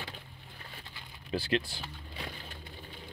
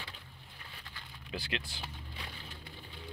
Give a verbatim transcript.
Bis geht's.